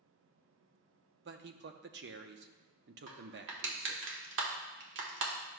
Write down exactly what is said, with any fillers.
But he plucked the cherries and took them back to his city.